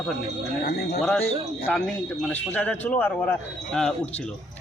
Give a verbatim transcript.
নেই, মানে ওরা টার্নিং মানে সোজা যাচ্ছিলো আর ওরা উঠছিল।